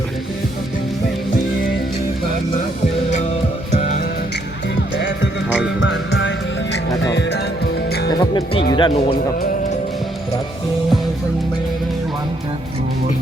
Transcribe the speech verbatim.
นะครับเนปปี้อยู่ด้านโน้นครับ